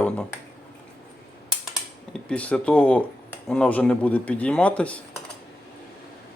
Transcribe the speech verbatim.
воно. І після того вона вже не буде підійматись.